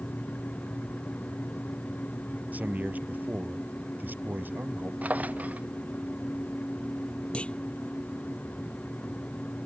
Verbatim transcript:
Some years before, this boy's uncle